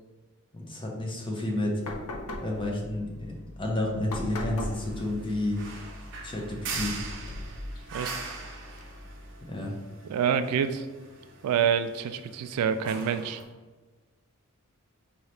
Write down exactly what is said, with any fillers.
Und es hat nicht so viel mit irgendwelchen anderen Intelligenzen zu tun wie ChatGPT. Echt? Ja. Ja, geht. Weil ChatGPT ist ja kein Mensch.